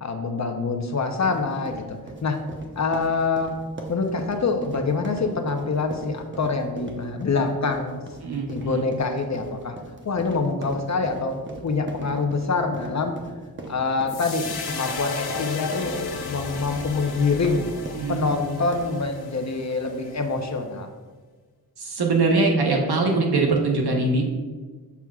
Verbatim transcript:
uh, membangun suasana gitu. Nah, uh, menurut kakak tuh bagaimana sih penampilan si aktor yang di belakang si boneka ini? Apakah wah ini memukau sekali atau punya pengaruh besar dalam uh, tadi kemampuan actingnya tuh mampu menggiring penonton menjadi lebih emosional? Sebenarnya kayak yang paling unik dari pertunjukan ini